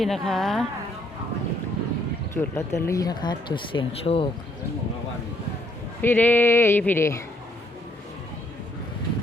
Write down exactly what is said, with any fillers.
นี่นะคะจุดลอตเตอรี่นะคะจุดเสี่ยงโชคพี่เดพี่เด